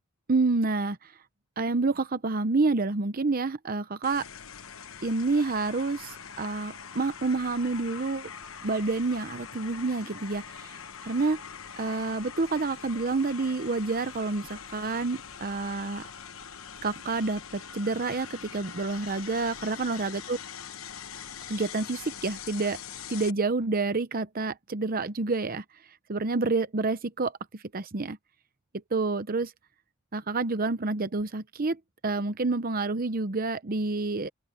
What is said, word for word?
Mmm, nah, eee, yang perlu Kakak pahami adalah mungkin ya, eee, Kakak ini harus, eee, ma memahami dulu badannya atau tubuhnya gitu ya. Karena, eee, betul kata Kakak bilang tadi, wajar kalau misalkan, eee, Kakak dapat cedera ya ketika berolahraga, karena kan olahraga tuh kegiatan fisik ya, tidak tidak jauh dari kata cedera juga ya. Sebenarnya bere beresiko aktivitasnya, itu. Terus, eee, Kakak juga kan pernah jatuh sakit, eee, mungkin mempengaruhi juga di